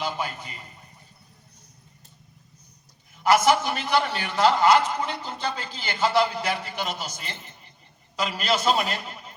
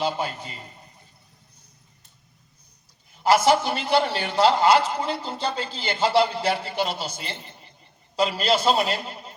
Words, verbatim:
पाहिजे असा तुम्ही जर निर्धार आज कोणी तुमच्यापैकी एखादा विद्यार्थी करत असेल तर मी असं म्हणेन